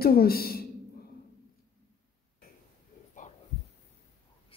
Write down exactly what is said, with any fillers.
저거 씨.